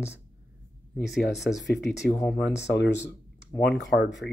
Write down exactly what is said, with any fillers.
You see how it says fifty-two home runs, so there's one card for